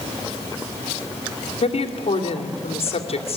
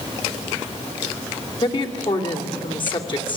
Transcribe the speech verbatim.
Have you poured in on the subjects